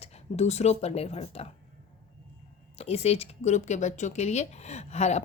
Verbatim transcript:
दूसरों पर निर्भरता। इस एज ग्रुप के बच्चों के लिए हर